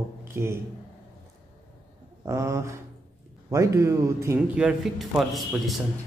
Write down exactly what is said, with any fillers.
Okay. Uh, why do you think you are fit for this position?